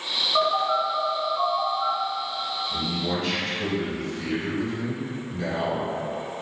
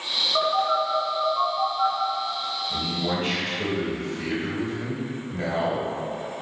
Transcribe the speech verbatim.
I want you to go to the theater with me now.